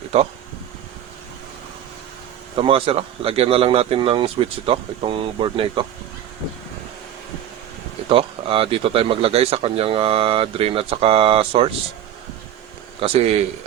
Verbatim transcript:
ito. Ito mga sir, oh. Lagyan na lang natin ng switch ito, itong board na ito. Ito, uh, dito tayo maglagay sa kanyang uh, drain at saka source. Kasi